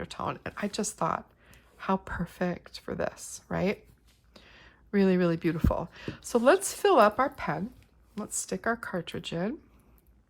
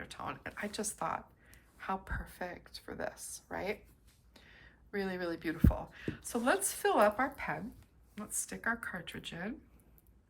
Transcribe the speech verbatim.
tone. And I just thought, how perfect for this, right? Really, really beautiful. So let's fill up our pen. Let's stick our cartridge in.